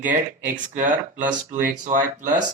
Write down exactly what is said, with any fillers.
get x square plus two x y plus